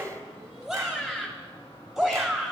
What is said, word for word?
(no speech)